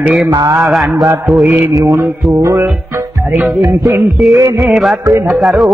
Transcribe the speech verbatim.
Dimakan batu ini untul ring sing sing sini batu nakaru